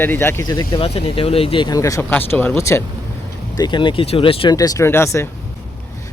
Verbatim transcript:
যা কিছু দেখতে পাচ্ছেন এটা হলো এই যে এখানকার সব কাস্টমার, বুঝছেন। তো এখানে কিছু রেস্টুরেন্ট টেস্টুরেন্ট আছে,